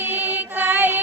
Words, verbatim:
काय